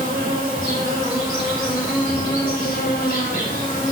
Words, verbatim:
(no speech)